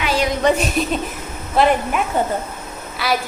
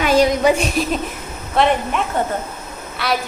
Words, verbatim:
એવું બધે કરે જ નાખો તો આજ